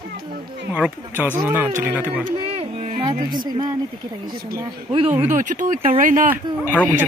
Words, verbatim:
알아 자서는 안 들리나 되고. 나도 근데 나한테 되게 되게 좋나. 오이도 오이도 추도 있다 라이나. 알아 본지